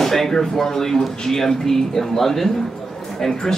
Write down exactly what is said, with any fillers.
banker formerly with G M P in London, and Chris